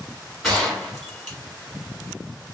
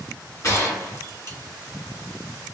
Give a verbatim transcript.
(no speech)